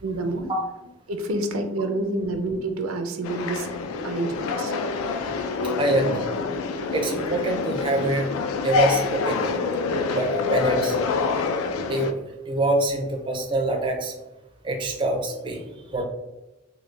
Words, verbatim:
in the mall, it feels like we are losing the ability to have civil arrangements. I agree. It's important to have a diversity, but when it de- devolves into personal attacks, it stops being pro-